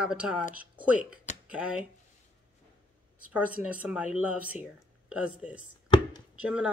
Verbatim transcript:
sabotage quick, okay? This person that somebody loves here does this. Gemini.